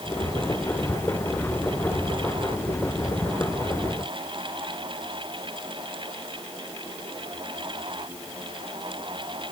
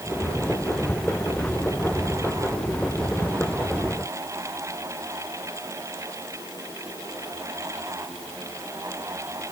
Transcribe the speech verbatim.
(no speech)